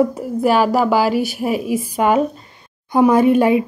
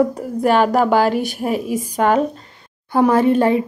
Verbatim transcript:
बहुत ज़्यादा बारिश है इस साल। हमारी लाइट